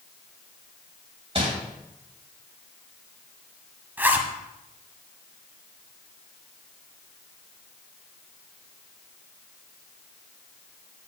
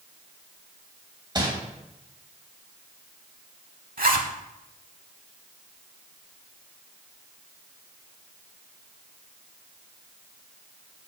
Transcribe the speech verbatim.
(no speech)